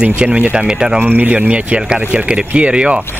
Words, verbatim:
Zincen menyetam meter rom million mia ciel kar ciel ke de pierre yo